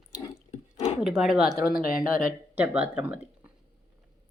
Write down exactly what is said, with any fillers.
ഒരുപാട് പാത്രമൊന്നും കഴിയണ്ട, ഒരൊറ്റ പാത്രം മതി.